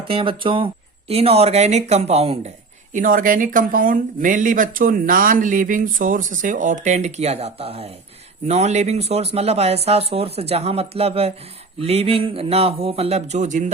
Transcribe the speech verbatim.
आते हैं बच्चों इनऑर्गेनिक कंपाउंड है। इनऑर्गेनिक कंपाउंड मेनली बच्चों नॉन लिविंग सोर्स से ऑब्टेंड किया जाता है। नॉन लिविंग सोर्स मतलब ऐसा सोर्स जहां मतलब लिविंग ना हो, मतलब जो जिंदा